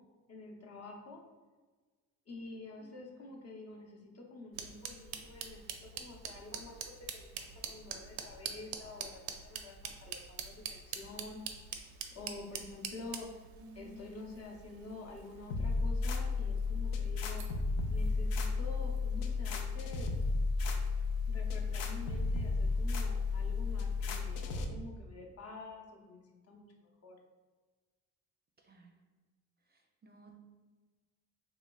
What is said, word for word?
en el trabajo y a veces como que digo: "Necesito como un tiempo libre, necesito como hacer algo más porque termino hasta con dolor de cabeza o de repente me duelen hasta los hombros de tensión". O, por ejemplo, estoy, no sé, haciendo alguna otra cosa y es como que digo, necesito, no sé, a veces refrescar mi mente, hacer como algo más que me, como que me dé paz o que me sienta mucho mejor. Claro. No,